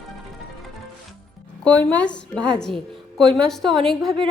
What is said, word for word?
কই মাছ ভাজি। কই মাছ তো অনেকভাবে